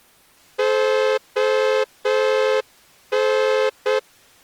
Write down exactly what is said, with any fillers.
(no speech)